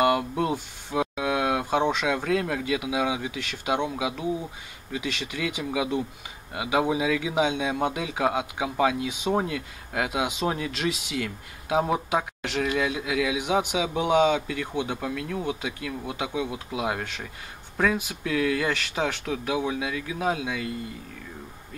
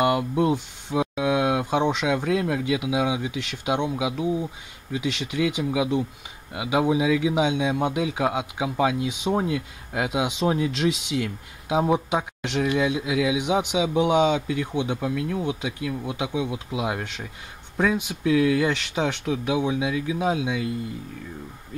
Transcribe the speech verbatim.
был в, в хорошее время, где-то, наверное, в две тысячи втором году, в две тысячи третьем году. Довольно оригинальная моделька от компании Sony, это Sony джи семь. Там вот такая же ре реализация была перехода по меню вот, таким, вот такой вот клавишей. В принципе, я считаю, что это довольно оригинально и